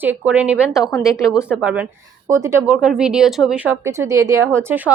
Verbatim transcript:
Check করে নেবেন, তখন দেখলে বুঝতে পারবেন। প্রতিটা বোরকার ভিডিও ছবি সব কিছু দিয়ে দেওয়া হচ্ছে।